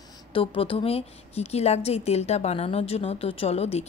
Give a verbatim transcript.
তো প্রথমে কি কি লাগছে এই তেলটা বানানোর জন্য তো চলো দেখি।